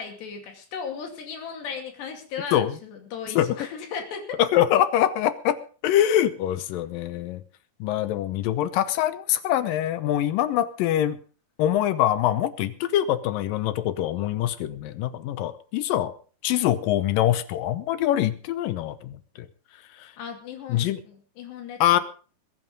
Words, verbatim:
というか人多すぎ問題に関してはちょっと同意します。そうですよね。まあでも見どころたくさんありますからね。もう今になって思えば、まあもっと言っときゃよかったな、いろんなとことは思いますけどね。なんか、なんか、いざ地図をこう見直すと、あんまりあれ言ってないなと思って。あ、日本、じ日本列島。あ、